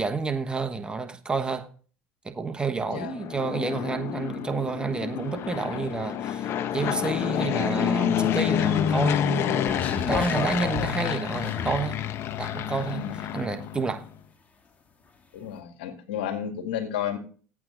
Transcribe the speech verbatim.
dẫn nhanh hơn thì nọ, nó thích coi hơn, thì cũng theo dõi cho cái giải Ngoại hạng Anh. Anh trong Ngoại hạng Anh thì anh cũng thích mấy đội như là Chelsea hay là City này coi, coi thằng đá nhanh hay gì nọ coi, đặt coi. Anh là trung lập. Đúng rồi anh, nhưng mà anh cũng nên coi